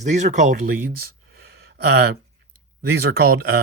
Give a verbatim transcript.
These are called leads. Uh, these are called uh,